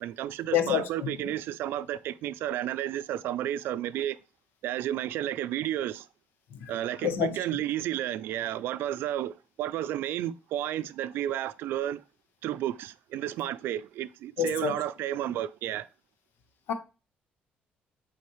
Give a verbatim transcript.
When it comes to the Yes, smart work, we can use some of the techniques or analysis or summaries or maybe as you mentioned like a videos, uh, like a yes, quick and easy learn. Yeah, what was the what was the main points that we have to learn through books in the smart way? It it yes, save a lot of time on work. Yeah.